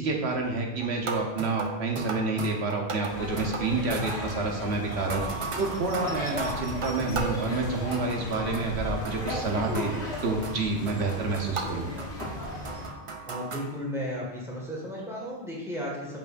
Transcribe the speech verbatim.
ये कारण है कि मैं जो अपना ऑफ़लाइन समय नहीं दे पा रहा हूँ अपने आप को, जो मैं स्क्रीन के आगे इतना सारा समय बिता रहा हूँ, तो थोड़ा मैं चिंता में हूँ और मैं चाहूँगा इस बारे में अगर आप मुझे कुछ सलाह दें, तो जी, मैं बेहतर महसूस करूँगा। अ, बिल्कुल मैं आपकी समस्या समझ पा रहा हूँ। देखिए आज के समय